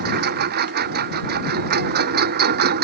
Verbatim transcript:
(no speech)